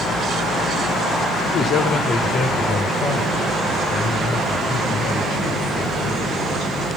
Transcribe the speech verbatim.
He's evidently dead without a fight.